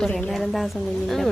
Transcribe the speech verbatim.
കുറെ നേരം ദാസം കുഞ്ഞിന്റെ